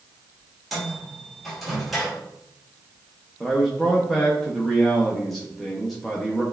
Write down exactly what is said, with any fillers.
But I was brought back to the realities of things by the